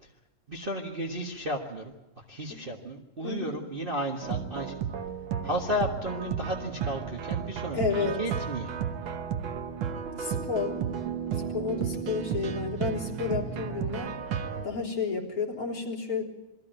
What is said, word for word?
Bir sonraki gece hiçbir şey yapmıyorum. Bak hiçbir şey yapmıyorum. Uyuyorum yine aynı saat, aynı şey. Halı yaptığım gün daha dinç kalkıyorken bir sonraki evet. gün yetmiyor. Spor. Spor, o da spor şeyi yani. Ben de spor yaptığım günler daha şey yapıyorum ama şimdi şöyle